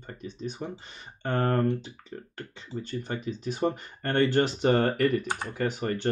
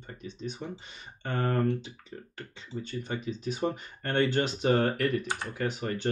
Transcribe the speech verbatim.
in fact is this one, um, which in fact is this one, and I just uh, edit it. Okay, so I just